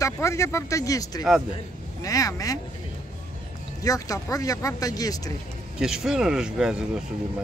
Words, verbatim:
τα πόδια από τα γκίστρι. Άντε. Ναι, αμέ. Διώχ τα πόδια από τα γκίστρι. Και σφήνωρες βγάζει εδώ στο λιμάνι.